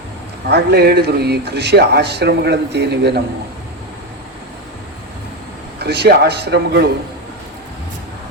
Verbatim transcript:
ಆಗಲೇ ಹೇಳಿದರು, ಈ ಕೃಷಿ ಆಶ್ರಮಗಳಂತೇನಿವೆ ನಮ್ಮ ಕೃಷಿ ಆಶ್ರಮಗಳು